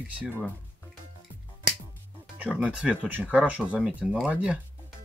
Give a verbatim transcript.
Фиксирую. Черный цвет очень хорошо заметен на ладе.